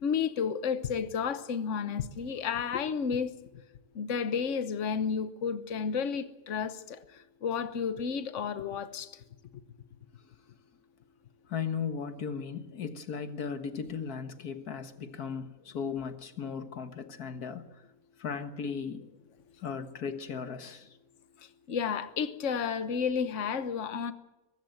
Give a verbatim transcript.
Me too. It's exhausting, honestly. I I miss the days when you could generally trust what you read or watched. I know what you mean. It's like the digital landscape has become so much more complex and, uh, frankly, uh, treacherous. Yeah, it uh, really has. On